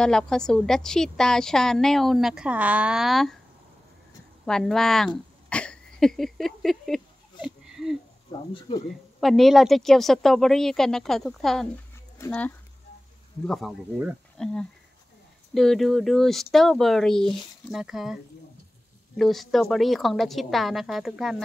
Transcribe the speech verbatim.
ต้อนรับเข้าสู่ดัชชิตาชาแนลนะคะวันว่าง วันนี้เราจะเก็บสตรอเบอรี่กันนะคะทุกท่านนะดูดูดูสตรอเบอรี่นะคะดูสตรอเบอรี่ของดัชชิตานะคะทุกท่านนะ